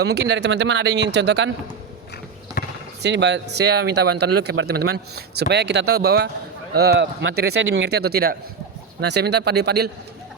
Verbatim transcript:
Mungkin dari teman-teman ada yang ingin contohkan? Sini saya minta bantuan dulu kepada teman-teman supaya kita tahu bahwa uh, materi saya dimengerti atau tidak. Nah, saya minta Padil Padil